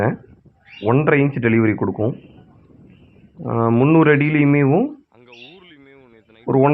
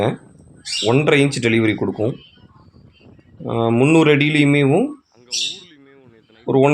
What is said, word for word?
ஒன்றரை inch delivery கொடுக்கும். முந்நூறு அடியிலையுமேவும் ஒரு ஒன்